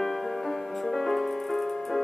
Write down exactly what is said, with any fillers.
(no speech)